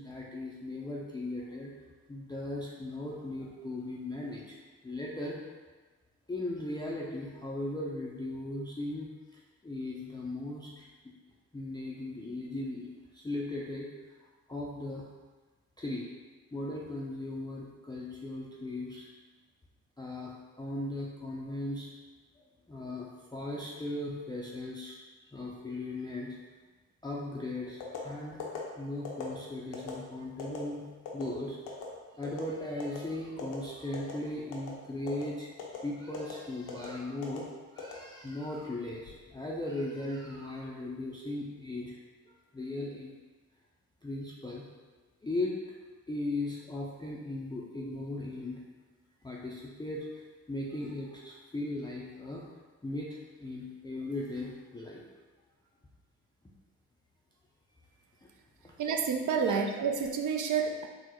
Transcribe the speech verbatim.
that is never created does not need to be managed. Later, in reality, however, reducing is the most negligible of the three. Modern consumer culture thrives uh, on the convenience, uh, fast uh, fashions, uh, fulfillment, upgrades, and low-cost edition countable goods. Advertising constantly encourage people to buy more, not less. As a result, while reducing is real in principle, it is often igno- ignored in participate, making it feel like a myth in everyday life. In a simple life, the situation